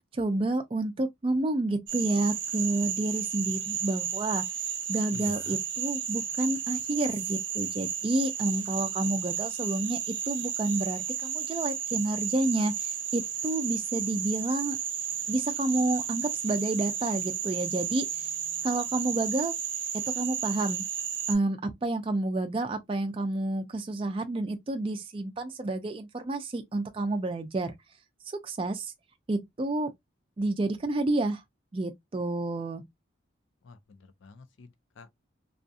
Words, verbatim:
Coba untuk ngomong gitu ya ke diri sendiri bahwa gagal Iya. itu bukan akhir gitu. Jadi, mmm, kalau kamu gagal sebelumnya itu bukan berarti kamu jelek kinerjanya. Itu bisa dibilang bisa kamu anggap sebagai data gitu ya. Jadi, kalau kamu gagal, itu kamu paham, mmm, apa yang kamu gagal, apa yang kamu kesusahan dan itu disimpan sebagai informasi untuk kamu belajar. Sukses itu dijadikan hadiah gitu. Wah, bener banget sih, Kak.